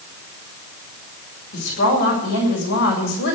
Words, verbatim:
He sprang off the end of his log and slid